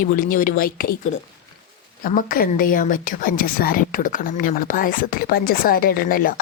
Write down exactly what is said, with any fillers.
പൊളിഞ്ഞ ഒരു വൈക്കൈക്കിട്. നമുക്ക് എന്ത് ചെയ്യാൻ പറ്റും? പഞ്ചസാര ഇട്ട് കൊടുക്കണം. നമ്മൾ പായസത്തിൽ പഞ്ചസാര ഇടണമല്ലോ.